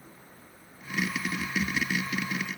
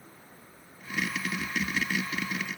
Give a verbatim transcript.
(no speech)